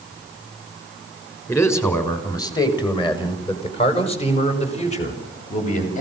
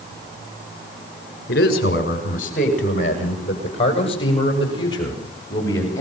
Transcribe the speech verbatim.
It is, however, a mistake to imagine that the cargo steamer of the future will be an